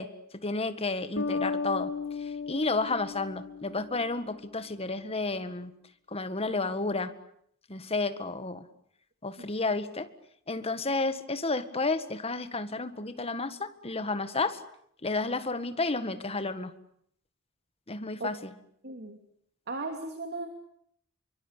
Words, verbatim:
se tiene que integrar todo. Y lo vas amasando. Le puedes poner un poquito, si querés, de como alguna levadura en seco o, o fría, ¿viste? Entonces eso después dejas descansar un poquito la masa, los amasás, le das la formita y los metes al horno. Es muy Ok. fácil. Ay, sí suena